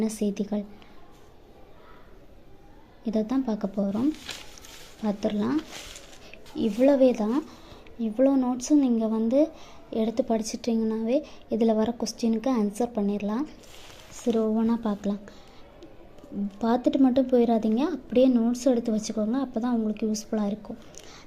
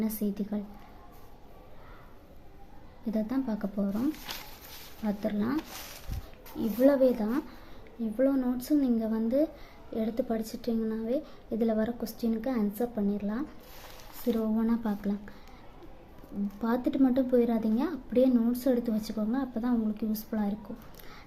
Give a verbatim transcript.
செய்திகள் இதை தான் பார்க்க போகிறோம். பார்த்துடலாம். இவ்வளவே தான். இவ்வளோ நோட்ஸும் நீங்கள் வந்து எடுத்து படிச்சிட்டிங்கனாவே இதில் வர கொஸ்டினுக்கு ஆன்சர் பண்ணிடலாம். சரி, ஒவ்வொன்றா பார்க்கலாம். பார்த்துட்டு மட்டும் போயிடாதீங்க, அப்படியே நோட்ஸ் எடுத்து வச்சுக்கோங்க. அப்போ தான் உங்களுக்கு யூஸ்ஃபுல்லாக இருக்கும்.